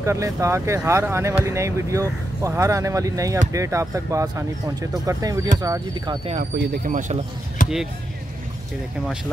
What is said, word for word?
कर लें ताकि हर आने वाली नई वीडियो और हर आने वाली नई अपडेट आप तक बआसानी पहुँचे। तो करते हैं वीडियो स्टार्ट जी, दिखाते हैं आपको। ये देखें माशाल्लाह, ये ये देखें माशाल्लाह